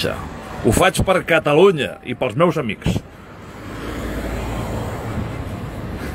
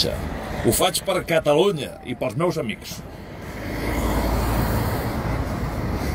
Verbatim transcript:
Ho faig per Catalunya i pels meus amics.